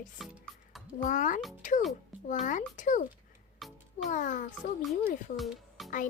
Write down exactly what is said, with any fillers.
One, two, one, two. Wow, so beautiful. I